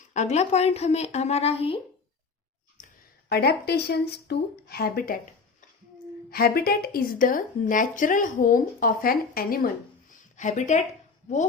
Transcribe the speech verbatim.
अगला पॉइंट हमें हमारा है adaptations to habitat. Habitat is the natural home of an animal. Habitat वो